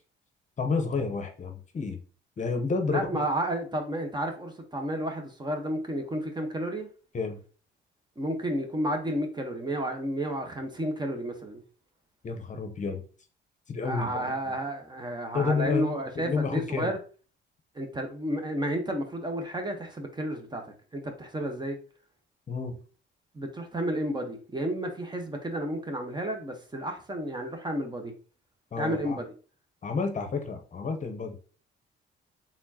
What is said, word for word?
طعمية صغير واحد يا عم، في ايه؟ يعني ده لا ما درجة. ع- طب ما انت عارف قرص الطعميه الواحد الصغير ده ممكن يكون فيه كام كالوري؟ كام؟ ممكن يكون معدي ال مية كالوري، مية وع- مية وخمسين كالوري مثلا. يا نهار ابيض، كتير ع- قوي ده. ع- ده ده ع- لانه نبقى شايف نبقى قد ايه هو كام؟ صغير. انت ما ما انت المفروض اول حاجه تحسب الكالوريز بتاعتك، انت بتحسبها ازاي؟ مم. بتروح تعمل ان بادي، يا اما في حسبه كده انا ممكن اعملها لك، بس الاحسن يعني روح اعمل بادي. اعمل اه ان ع- بادي. عملت على فكرة، عملت البادي.